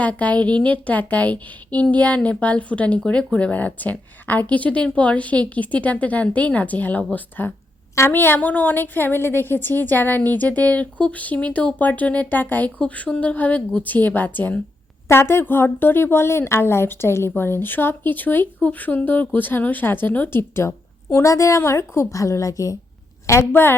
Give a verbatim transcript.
টাকায় ঋণের টাকায় ইন্ডিয়া নেপাল ফুটানি করে ঘুরে বেড়াচ্ছেন। আর কিছুদিন পর সেই কিস্তি টানতে টানতেই নাজেহাল অবস্থা। আমি এমনও অনেক ফ্যামিলি দেখেছি যারা নিজেদের খুব সীমিত উপার্জনের টাকায় খুব সুন্দরভাবে গুছিয়ে বাঁচেন। তাদের ঘরদড়ি বলেন আর লাইফস্টাইলই বলেন, সব কিছুই খুব সুন্দর গুছানো সাজানো টিপটপ। ওনাদের আমার খুব ভালো লাগে। একবার